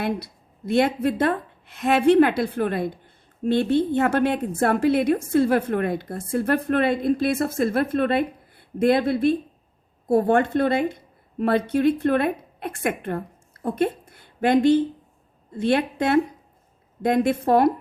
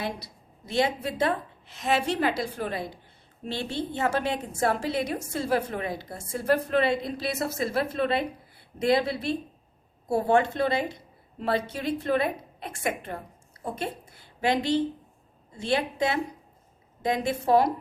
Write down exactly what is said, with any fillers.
and react with the heavy metal fluoride. May be यहाँ पर मैं एक एग्जाम्पल ले रही हूँ सिल्वर फ्लोराइड का. Silver fluoride, in place of silver fluoride there will be cobalt fluoride, mercuric fluoride, et cetera. Okay, when we react them, then they form